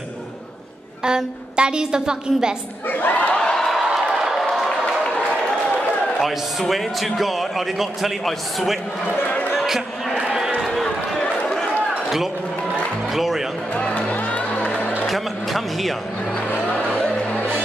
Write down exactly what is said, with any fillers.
Um, Daddy is the fucking best. I swear to God, I did not tell you, I swear. Glo Gloria, come, come here.